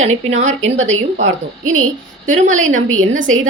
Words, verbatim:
அனுப்பினார் என்பதையும் பார்த்தோம். இனி திருமலை நம்பி என்ன செய்தார்